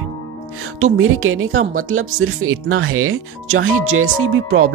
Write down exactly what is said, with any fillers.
तो मेरे कहने का मतलब सिर्फ इतना है, चाहे जैसी भी प्रॉब्लम